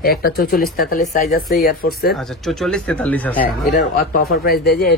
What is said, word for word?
একটা চৌচল্লিশ তেতাল্লিশ সাইজ আছে এয়ারফোর্স এর। আচ্ছা চৌচল্লিশ তেতাল্লিশ আছে। হ্যাঁ, এটার একটা অফার প্রাইস দেয় যে